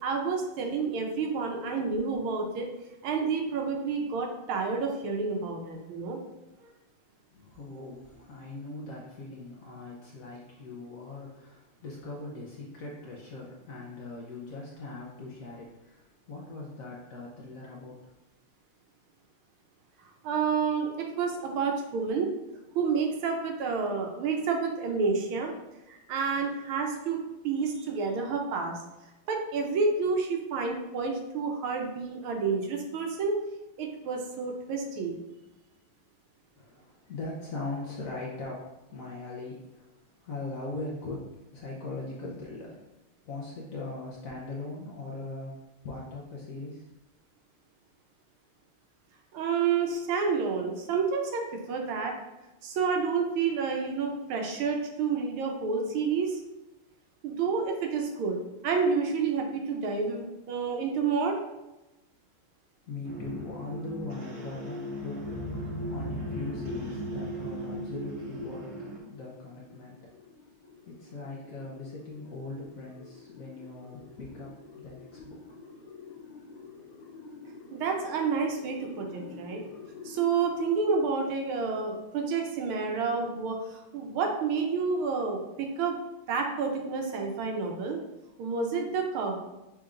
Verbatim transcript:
I was telling everyone I knew about it, and they probably got tired of hearing about it, you know. Oh, I know that feeling. Uh, it's like you are discovered a secret treasure and uh, you just have to share it. What was that uh, thriller about? Um, it was about woman who makes up with uh, wakes up with amnesia and has to piece together her past. But every clue she finds points to her being a dangerous person. It was so twisty. That sounds right up my alley. I love a good psychological thriller. Was it a standalone or a part of a series? Um, standalone. Sometimes I prefer that, so I don't feel uh, you know pressured to read a whole series. Though if it is good, I'm usually happy to dive uh, into more. Me too, although I have uh, hooked on a few series that are absolutely worth the commitment. It's like uh, visiting old friends when you pick up the next book. That's a nice way to put it, right? So, thinking about it, uh, Project Chimera, wha- what made you uh, pick up that particular sci fi novel? Was it the cover?